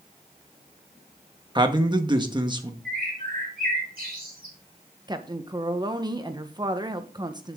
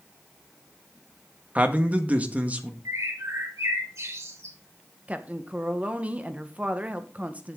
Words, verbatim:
Having the distance. Captain Corleone and her father helped Constance